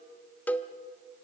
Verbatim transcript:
(no speech)